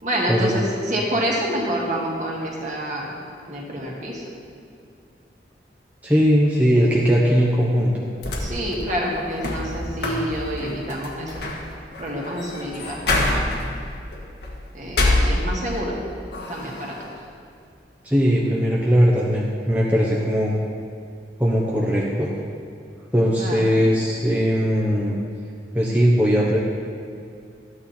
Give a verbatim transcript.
Bueno, entonces, Pero si es por eso, mejor vamos con el que está en el primer piso. sí, sí, el que queda aquí en conjunto. Sí, claro, porque es más sencillo y evitamos esos problemas de subir y bajar. Eh, y es más seguro también para todos. Sí, primero que la verdad me, me parece como, como correcto. Claro. Entonces, em, pues sí, voy a, pre-